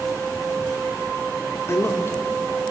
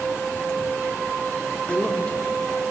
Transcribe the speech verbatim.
I know.